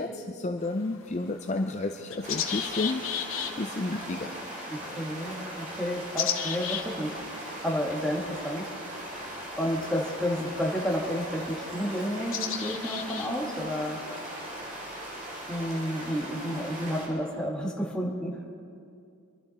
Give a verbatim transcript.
sondern vierhundertzweiunddreißig, also ein bisschen, bisschen niedriger. Okay, krass, nee, das ist nicht. Aber sehr interessant. Und das basiert dann auf irgendwelchen Studien, gehe ich mal davon aus? Oder wie, wie, wie, wie hat man das herausgefunden?